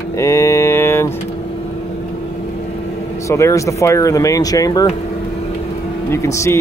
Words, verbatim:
And so there's the fire in the main chamber. You can see